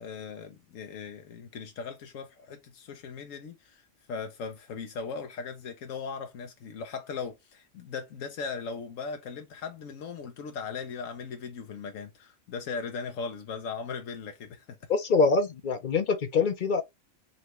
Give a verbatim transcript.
آه، آه، يمكن اشتغلت شويه في حته السوشيال ميديا دي. ف- ف- فبيسوقوا الحاجات زي كده، واعرف ناس كتير، لو حتى لو ده ده سعر، لو بقى كلمت حد منهم وقلت له تعالى لي بقى اعمل لي فيديو في المكان، ده سعر تاني خالص بقى، زي عمرو بيلا كده. بص هو قصد يعني اللي انت بتتكلم فيه ده